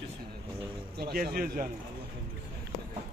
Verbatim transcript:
Geziyoruz yani.